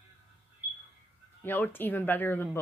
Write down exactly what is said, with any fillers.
You know, it's even better than both.